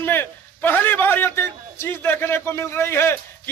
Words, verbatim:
में पहली बार ये चीज देखने को मिल रही है कि